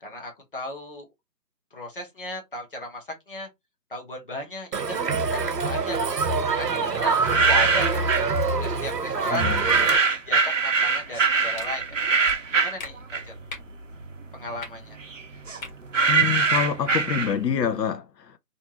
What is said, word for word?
Karena aku tahu prosesnya, tahu cara masaknya, tahu bahan-bahannya, ya udah aku makan itu aja. Karena itu memang nggak ada gitu ya, di setiap restoran menyediakan makanan dari negara lain kan. Gimana nih Kak John, pengalamannya? Hmm, kalau aku pribadi ya Kak,